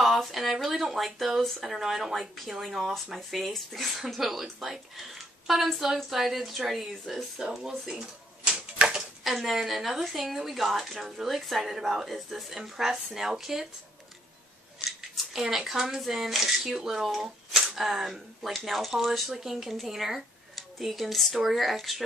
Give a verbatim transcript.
off, and I really don't like those. I don't know, I don't like peeling off my face because that's what it looks like. But I'm still excited to try to use this, so we'll see. And then another thing that we got that I was really excited about is this Impress Nail Kit. And it comes in a cute little um, like nail polish looking container that you can store your extra